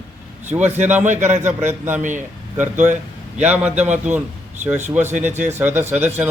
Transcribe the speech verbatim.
शिवसेनामय करायचा प्रयत्न आम्ही करतोय. या माध्यमातून शिव शिवसेनेचे सदस्य